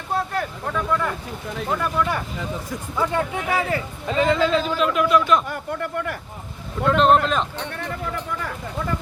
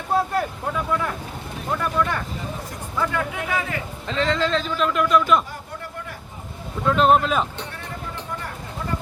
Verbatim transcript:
പോട്ടെ പോട്ടെ പോട്ടെ പോട്ടെ അല്ല അല്ല അല്ല വിട്ടോ വിട്ടോ വിട്ടോ വിട്ടോ വിട്ടോ വിട്ടോ കുഴപ്പമില്ല.